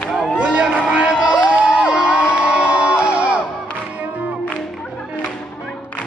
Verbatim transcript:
William Amaebo!